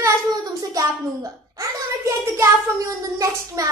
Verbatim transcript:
Match में मैं तुमसे कैप लूंगा and I'm gonna take the cap from you in the next match.